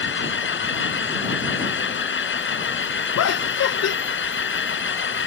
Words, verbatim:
(no speech)